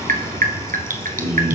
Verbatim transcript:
Hmm.